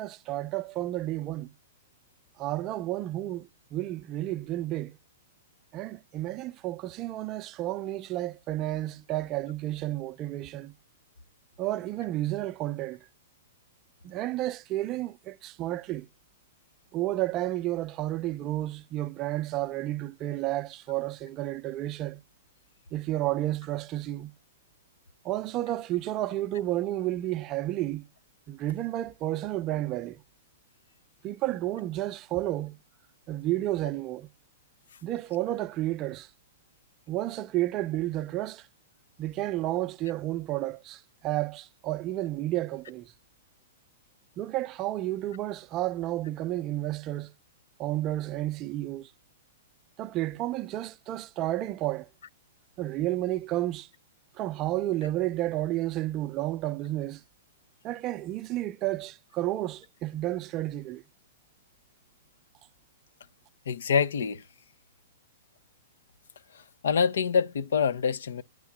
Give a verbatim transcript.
A startup from the day one are the one who will really win big. And imagine focusing on a strong niche like finance, tech, education, motivation, or even regional content, and the scaling it smartly. Over the time, your authority grows, your brands are ready to pay lakhs for a single integration if your audience trusts you. Also, the future of YouTube earning will be heavily driven by personal brand value. People don't just follow videos anymore, they follow the creators. Once a creator builds the trust, they can launch their own products, apps, or even media companies. Look at how YouTubers are now becoming investors, founders, and C E Os. The platform is just the starting point. The real money comes from how you leverage that audience into long term business that can easily touch crores if done strategically. Exactly. Another thing that people underestimate